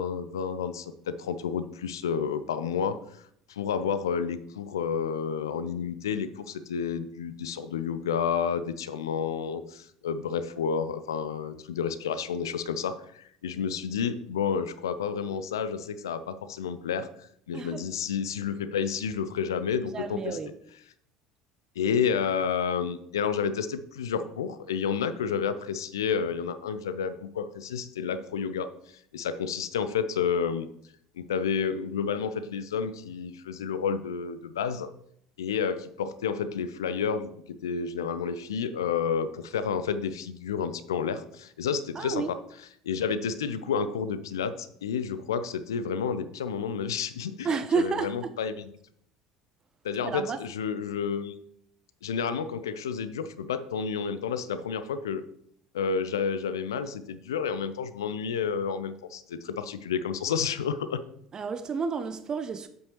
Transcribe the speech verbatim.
vingt, vingt-cinq, peut-être trente euros de plus euh, par mois pour avoir euh, les cours euh, en illimité. Les cours, c'était du, des sortes de yoga, d'étirements, euh, breathwork, enfin, trucs de respiration, des choses comme ça. Et je me suis dit, bon, je crois pas vraiment en ça, je sais que ça va pas forcément me plaire, mais je me dis, si, si je le fais pas ici, je le ferai jamais, donc jamais, autant tester. Oui. Et, euh, et alors, j'avais testé plusieurs cours, et il y en a que j'avais apprécié, euh, il y en a un que j'avais beaucoup apprécié, c'était l'acro-yoga. Et ça consistait en fait, euh, donc tu avais globalement en fait, les hommes qui faisaient le rôle de, de base, et euh, qui portaient en fait les flyers, qui étaient généralement les filles, euh, pour faire en fait des figures un petit peu en l'air. Et ça, c'était très ah, sympa. Oui. Et j'avais testé du coup un cours de pilates, et je crois que c'était vraiment un des pires moments de ma vie. J'avais vraiment pas aimé du tout. C'est-à-dire alors en fait, moi, je, je... généralement quand quelque chose est dur, tu peux pas t'ennuyer en même temps. Là, c'est la première fois que euh, j'avais mal, c'était dur, et en même temps, je m'ennuyais euh, en même temps. C'était très particulier comme sensation. Alors justement, dans le sport, j'ai